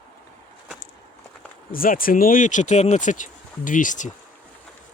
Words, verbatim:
за ціною чотирнадцять двісті.